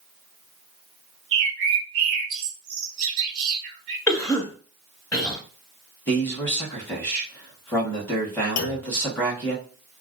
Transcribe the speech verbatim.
These were suckerfish from the third family of the Sabrachia